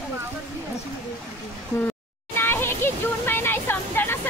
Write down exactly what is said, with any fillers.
नाही की जून महिना समजणं